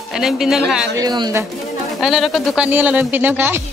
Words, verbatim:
Anong pinamakabi yung ganda. Ano na ko dukani lang ang pinamakabi.